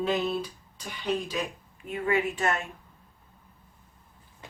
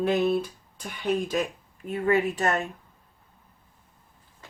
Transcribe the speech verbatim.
need to heed it. You really do.